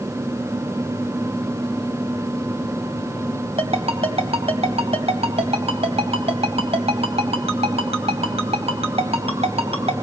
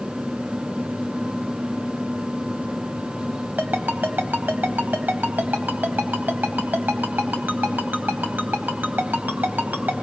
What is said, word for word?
(no speech)